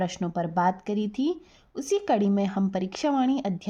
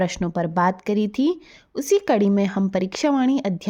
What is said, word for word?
प्रश्नों पर बात करी थी, उसी कड़ी में हम परीक्षा वाणी अध्याय